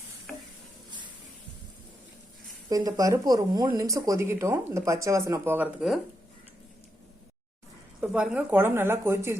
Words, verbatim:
இப்போ இந்த பருப்பு ஒரு மூணு நிமிஷம் கொதிக்கிட்டோம் இந்த பச்சை வாசனை போகிறதுக்கு. இப்போ பாருங்கள் குழம்பு நல்லா கொதிச்சிருச்சு.